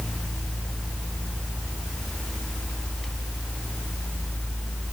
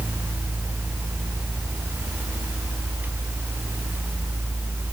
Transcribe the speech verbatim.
(no speech)